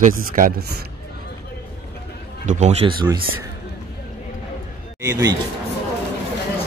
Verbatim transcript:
das escadas do Bom Jesus. E aí, Luiz?